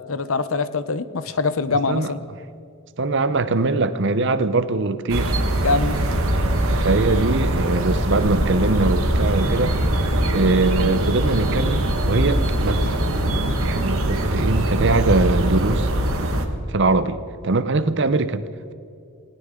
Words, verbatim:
غير اتعرفت عليها في تالتة دي؟ مفيش حاجة في الجامعة استنى مثلا؟ استنى يا عم هكمل لك، ما هي دي قعدت برضو كتير. يعني فهي دي آه، بس بعد ما اتكلمنا وبتاع وكده آه، فضلنا نتكلم وهي بس يعني بس ايه كانت هي عايزه دروس في العربي. تمام، انا كنت امريكان،